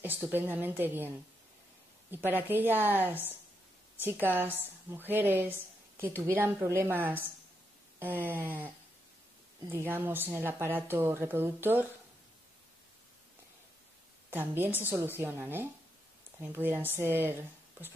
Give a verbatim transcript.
estupendamente bien. Y para aquellas chicas, mujeres que tuvieran problemas, eh, digamos, en el aparato reproductor, también se solucionan, ¿eh? También pudieran ser